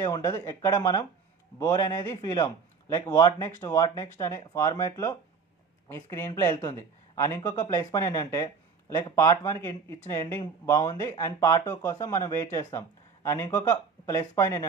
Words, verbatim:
ఉండదు, ఎక్కడ మనం బోర్ అనేది feel అవ్వం. Like what next what next అనే ఫార్మాట్లో ఈ స్క్రీన్ ప్లే వెళ్తుంది. అండ్ ఇంకొక ప్లస్ పాయింట్ ఏంటంటే లైక్ పార్ట్ వన్కి ఇచ్చిన ఎండింగ్ బాగుంది అండ్ పార్ట్ టూ కోసం మనం వెయిట్ చేస్తాం. అండ్ ఇంకొక ప్లస్ పాయింట్ ఏంటంటే